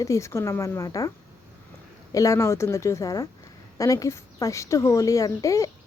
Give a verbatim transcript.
తీసుకున్నాం అన్నమాట. ఎలా నవ్వుతుందో చూసారా. తనకి ఫస్ట్ హోలీ అంటే